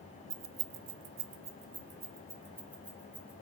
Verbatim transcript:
(no speech)